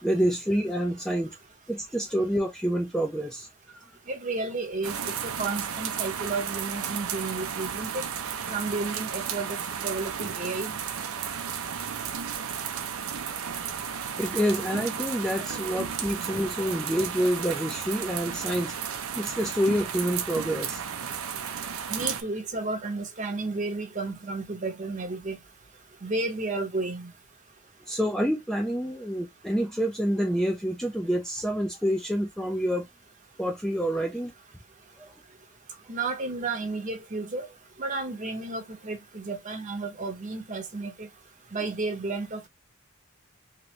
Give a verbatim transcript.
with history and science. It's the story of human progress. It really is. It's a constant cycle of human ingenuity, isn't it? From building aqueducts to developing A I. It is, and I think that's what keeps me so engaged with the history and science. It's the story of human progress. Me too. It's about understanding where we come from to better navigate where we are going. So, are you planning any trips in the near future to get some inspiration from your pottery or writing? Not in the immediate future, but I'm dreaming of a trip to Japan. I have uh, been fascinated by their blend of